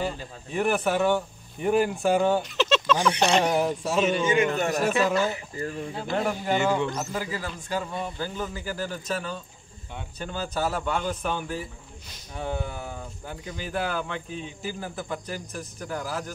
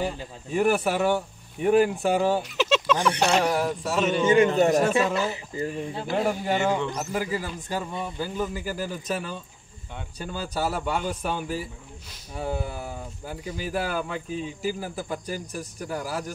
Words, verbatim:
Hero సారో heroine సారో మన sir sir madam గారు అందరికీ నమస్కారము. బెంగళూరు నుంచి నేను వచ్చాను. సినిమా చాలా బాగా వస్తూ ఉంది. దానికి మీద మాకు ఈ టీంని అంతా పరిచయం చేసిన రాజు